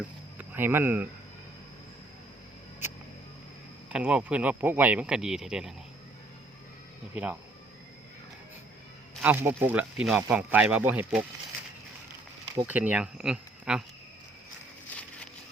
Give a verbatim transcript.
ให้มันคันว่าเพื่อนว่าปลูกไว้มันก็ดีทีเดียวนี่นี่พี่น้องเอาบ่ปลูกละพี่น้องฟ้องไปว่าบ่ให้ปลูกปลูกเข็นยังอือเอา